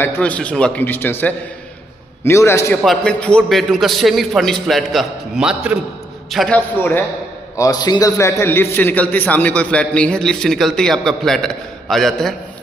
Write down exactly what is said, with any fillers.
Metro station walking distance है। New राष्ट्रीय apartment four bedroom का सेमी फर्निश फ्लैट का मात्र छठा फ्लोर है और सिंगल फ्लैट है। लिफ्ट से निकलते सामने कोई फ्लैट नहीं है, लिफ्ट से निकलते ही आपका फ्लैट आ जाता है।